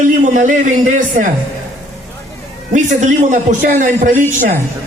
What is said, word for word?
Delimo na leve in desne, mi se delimo na poštene in pravične.